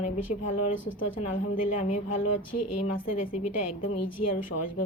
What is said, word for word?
অনেক বেশি ভালো আর সুস্থ আছেন। আলহামদুলিল্লাহ আমিও ভালো আছি। এই মাছের রেসিপিটা একদম ইজি আর সহজভাবে